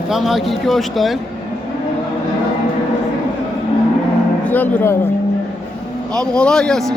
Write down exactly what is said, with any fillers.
Tam hakiki Holstein. Güzel bir hayvan. Abi kolay gelsin.